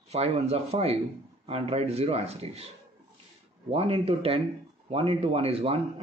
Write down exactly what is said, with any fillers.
five ones are five and write zero as it is. one into ten, one into one is one